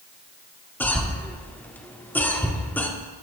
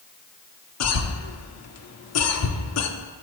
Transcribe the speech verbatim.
(no speech)